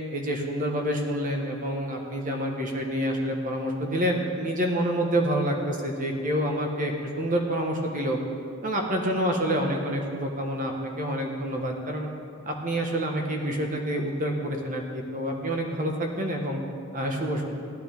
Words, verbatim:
এই যে সুন্দরভাবে শুনলেন এবং আপনি যে আমার বিষয় নিয়ে আসলে পরামর্শ দিলেন, নিজের মনের মধ্যেও ভালো লাগতেছে যে কেউ আমাকে একটা সুন্দর পরামর্শ দিল এবং আপনার জন্য আসলে অনেক, অনেক শুভকামনা। আপনাকেও অনেক ধন্যবাদ। কারণ আপনি আসলে আমাকে এই বিষয়টাকে উদ্ধার করেছেন আরকি। তো আপনি অনেক ভালো থাকবেন এবং আ শুভ সন্ধ্যা।